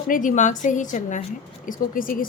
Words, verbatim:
अपने दिमाग से ही चलना है, इसको किसी की